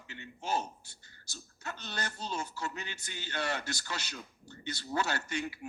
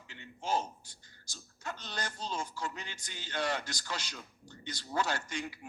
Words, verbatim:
been involved. So that level of community uh, discussion is what I think